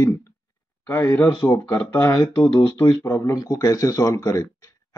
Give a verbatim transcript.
का error show up करता है। तो दोस्तों इस प्रॉब्लम को कैसे सॉल्व करें।